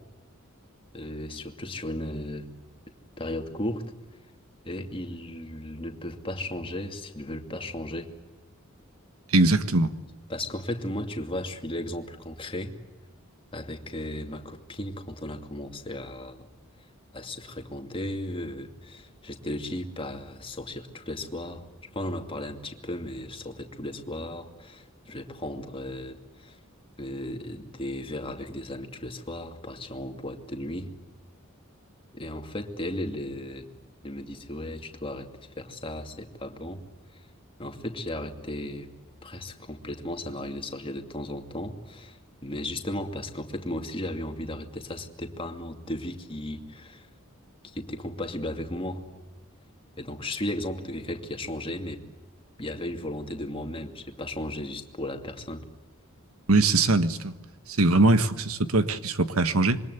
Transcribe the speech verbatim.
euh, surtout sur une euh, période courte, et ils ne peuvent pas changer s'ils ne veulent pas changer. Exactement. Parce qu'en fait, moi, tu vois, je suis l'exemple concret avec euh, ma copine quand on a commencé à, à se fréquenter. euh, j'étais le type à sortir tous les soirs. Je pense qu'on en a parlé un petit peu, mais je sortais tous les soirs. Je vais prendre euh, euh, des verres avec des amis tous les soirs, partir en boîte de nuit. Et en fait, elle, elle, est- elle me disait, ouais, tu dois arrêter de faire ça, c'est pas bon. Mais en fait, j'ai arrêté presque complètement, ça m'arrive de sortir de temps en temps. Mais justement, parce qu'en fait, moi aussi, j'avais envie d'arrêter ça, c'était pas un mode de vie qui, qui était compatible avec moi. Et donc, je suis l'exemple de quelqu'un qui a changé, mais il y avait une volonté de moi-même. J'ai pas changé juste pour la personne. Oui, c'est ça l'histoire. C'est vraiment, il faut que ce soit toi qui sois prêt à changer.